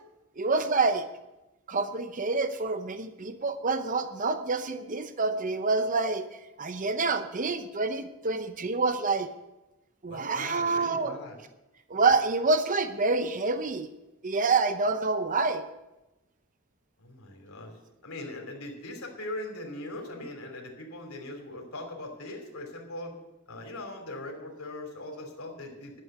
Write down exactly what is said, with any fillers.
It was like complicated for many people. Well, not not just in this country. It was like a general thing. Twenty twenty three was like, wow. Well, it was like very heavy. Yeah, I don't know why. Oh my gosh. I mean, uh, did this appear in the news? I mean, and the people in the news will talk about this. For example, uh, you know, the reporters, all the stuff. Did, did